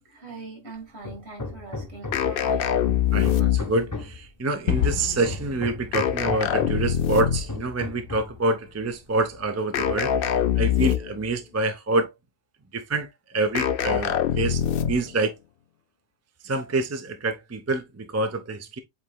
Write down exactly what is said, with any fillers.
Hi, I'm fine. Thanks for asking. How are you? I'm also good. You know, in this session, we will be talking about the tourist spots. You know, when we talk about the tourist spots all over the world, I feel amazed by how different every uh, place feels like. Some places attract people because of the history,